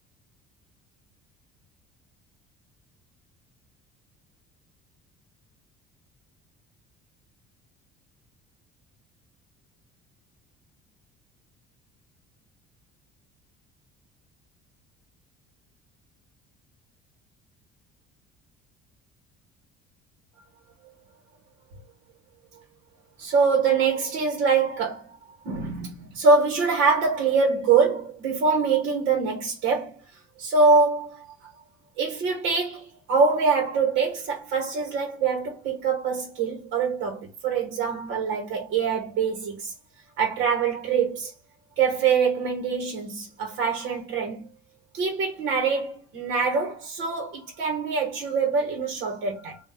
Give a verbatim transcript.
So the next is like, so we should have the clear goal before making the next step. So if you take, how we have to take, s- first is like we have to pick up a skill or a topic, for example like a AI basics, a travel trips, cafe recommendations, a fashion trend. Keep it narrate, narrow so it can be achievable in a shorter time.